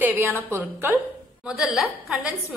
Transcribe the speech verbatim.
தேவையான பொருட்கள். முதல்ல கண்டென்ஸ்